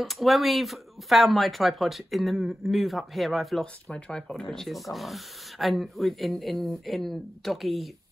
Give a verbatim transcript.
When we've found my tripod in the move up here, I've lost my tripod, no, which is, and in in in doggy